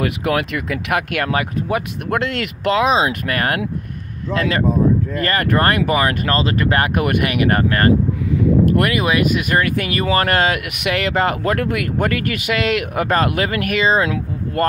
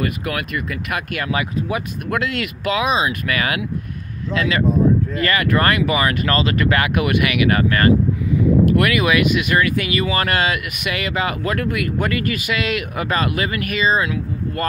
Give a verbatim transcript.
was going through Kentucky. I'm like, what's what are these barns, man? Drying and they're barns, yeah. yeah, drying barns, and all the tobacco was hanging up, man. Well, anyways, is there anything you want to say about what did we? What did you say about living here and why?